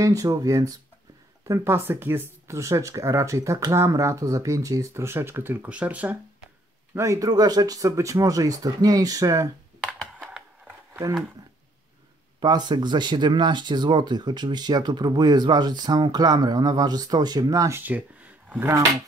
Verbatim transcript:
Więc ten pasek jest troszeczkę, a raczej ta klamra, to zapięcie jest troszeczkę tylko szersze. No i druga rzecz, co być może istotniejsze, ten pasek za siedemnaście złotych. Oczywiście ja tu próbuję zważyć samą klamrę. Ona waży sto osiemnaście gramów.